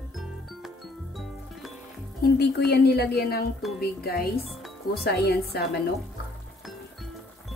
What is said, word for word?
Hindi ko yan nilagyan ng tubig guys. Kusa yan sa manok.